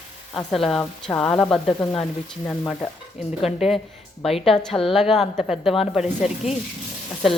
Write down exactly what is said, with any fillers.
అసలు చాలా బద్ధకంగా అనిపించింది అనమాట. ఎందుకంటే బయట చల్లగా అంత పెద్దవాన పడేసరికి అసలు